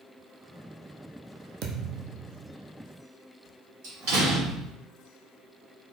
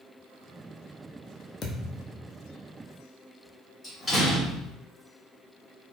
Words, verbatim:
(no speech)